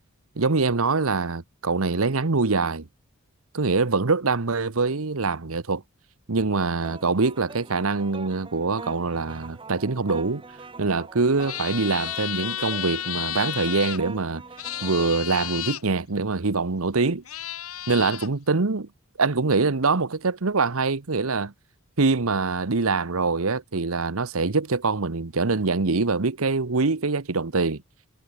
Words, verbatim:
Giống như em nói là cậu này lấy ngắn nuôi dài, có nghĩa vẫn rất đam mê với làm nghệ thuật, nhưng mà cậu biết là cái khả năng của cậu là tài chính không đủ, nên là cứ phải đi làm thêm những công việc mà bán thời gian để mà vừa làm vừa viết nhạc để mà hy vọng nổi tiếng. Nên là anh cũng tính, anh cũng nghĩ là đó một cái cách rất là hay, có nghĩa là khi mà đi làm rồi á thì là nó sẽ giúp cho con mình trở nên dạn dĩ và biết cái quý cái giá trị đồng tiền.